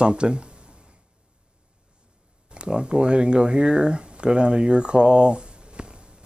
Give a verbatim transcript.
something. So I'll go ahead and go here, go down to your call.